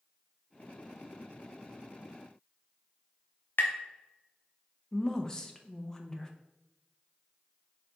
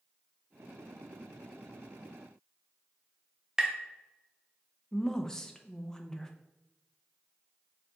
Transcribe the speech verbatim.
Most wonderful.